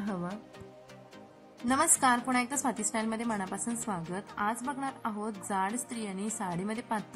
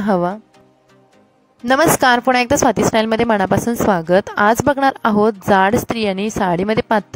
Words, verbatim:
हवा. नमस्कार, पुन्हा एकदा स्वाती स्टाईलमध्ये मनापासून स्वागत. आज बघणार आहोत जाड स्त्रियांनी साडीमध्ये पातळ